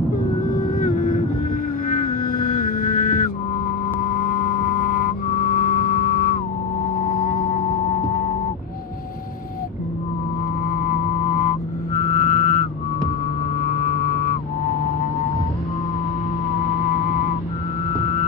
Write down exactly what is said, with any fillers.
(no speech)